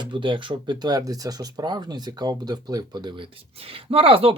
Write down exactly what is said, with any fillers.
буде, якщо підтвердиться, що справжній, цікаво буде вплив подивитись. Ну, раз, добре.